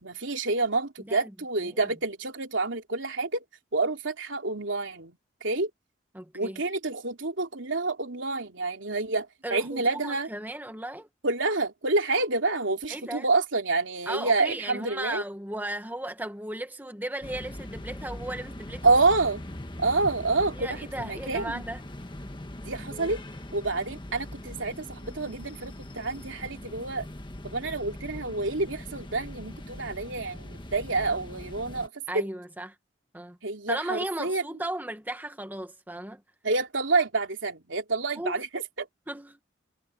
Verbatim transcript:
مفيش، هي مامته جت بجد. وجابت اللي شوكليت وعملت كل حاجة، وقالوا فاتحة اونلاين. اوكي. اوكي. وكانت الخطوبة كلها اونلاين، يعني هي عيد الخطوبة ميلادها كمان اونلاين؟ كلها، كل حاجة بقى، هو مفيش ايه ده؟ خطوبة اصلا، يعني اه هي اوكي، يعني الحمد هما لله. وهو طب ولبسوا الدبل، هي لبست دبلتها وهو لبس دبلته؟ اه اه اه، كل يا ايه واحد في ده، ايه يا جماعة مكان. ده؟ دي حصلت. وبعدين انا كنت ساعتها صاحبتها جدا، فانا كنت عندي حالة اللي هو، طب انا لو قلت لها هو ايه اللي بيحصل ده، هي ممكن تقول عليا يعني متضايقة او غيرانة، ايوه فسكت. صح. اه هي طالما هي حرفيا، مبسوطة ومرتاحة خلاص، فاهمة. هي اتطلقت بعد سنة، هي اتطلقت اوف. بعد سنة.